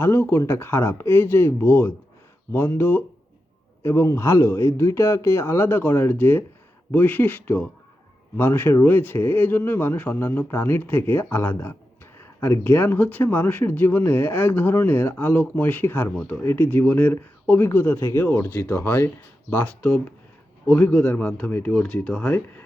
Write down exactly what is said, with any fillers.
ভালো কোনটা খারাপ, এই যে বোধ, মন্দ এবং ভালো এই দুইটাকে আলাদা করার যে বৈশিষ্ট্য মানুষের রয়েছে, এই জন্যই মানুষ অন্যান্য প্রাণীর থেকে আলাদা। আর জ্ঞান হচ্ছে মানুষের জীবনে এক ধরনের আলোকময় শিখার মতো। এটি জীবনের অভিজ্ঞতা থেকে অর্জিত হয়, বাস্তব অভিজ্ঞতার মাধ্যমে এটি অর্জিত হয়।